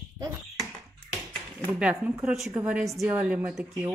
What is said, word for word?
Ребят, ну, короче говоря, сделали мы такие